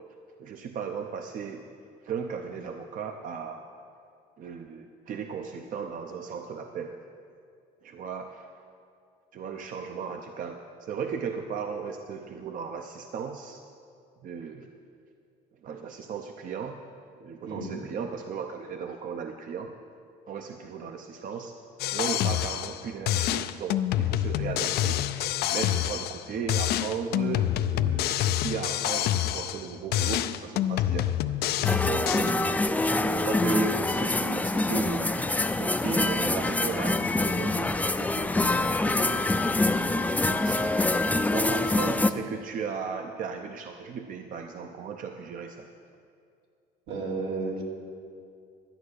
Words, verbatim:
Je suis par exemple passé d'un cabinet d'avocat à euh, téléconsultant dans un centre d'appel. Tu vois, tu vois le changement radical. C'est vrai que quelque part, on reste toujours dans l'assistance, de l'assistance du client, du potentiel mmh. client, parce que même en cabinet d'avocat, on a les clients. On reste toujours dans l'assistance. Mais on ne va carrément plus d'investir. Donc, il faut se réadapter, mettre le droit de côté, apprendre, qui apprend, commencer le nouveau boulot, ça se passe bien. C'est que tu as, il t'est arrivé de changer de pays, par exemple. Comment tu as pu gérer ça? euh...